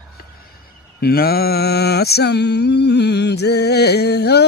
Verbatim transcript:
ना समझे